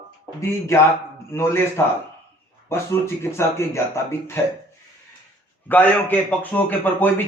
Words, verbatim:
भी ज्ञात नॉलेज था, पशु चिकित्सा के ज्ञाता भी थे। गायों के, पक्षुओं के पर कोई भी